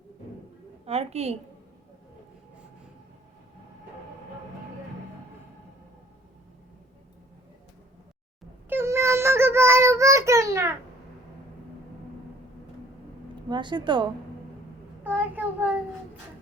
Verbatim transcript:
আর কি? তুমি আমাকে ভালোবাসো না। বাসি তো।